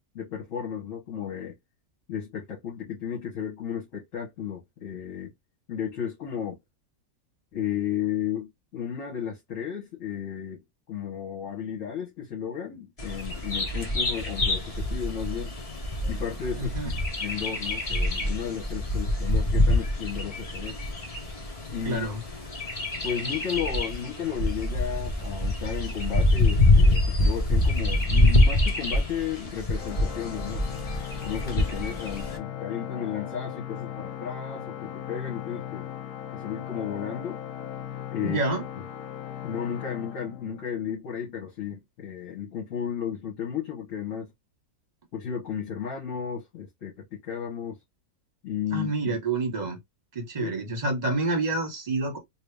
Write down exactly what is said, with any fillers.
de performance, ¿no? Como de, de espectáculo, de que tiene que ser como un espectáculo. Eh, de hecho, es como eh, una de las tres eh, como habilidades que se logran en, en el conjunto de los objetivos más bien. Y parte de eso es esplendor, ¿no? Que una de las tres es esplendor, qué tan esplendoroso se ve. Y, claro. Pues nunca lo, nunca lo llegué ya a usar en combate, eh, porque luego tienen como, más que combate, representaciones, ¿no? No sé de qué es, te avientan el lanzazo y te haces para atrás, o que te pegan y tienes que, que salir como volando. Eh, ¿Ya? No, nunca, nunca, nunca leí por ahí, pero sí, eh, el Kung Fu lo disfruté mucho porque además, pues iba con mis hermanos, este, practicábamos y... Ah, mira, qué bonito, qué chévere, qué chévere. O sea, también habías ido